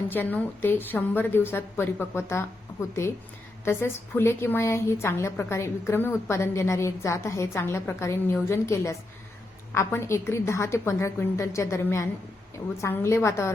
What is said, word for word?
पंच्याण्णव ते शंभर दिवसात परिपक्वता होते. तसेच फुले किमया ही चांगल्या प्रकारे विक्रमी उत्पादन देणारी एक जात आहे. चांगल्या प्रकारे नियोजन केल्यास आपण एकरी दहा ते पंधरा क्विंटलच्या दरम्यान चांगले वातावरण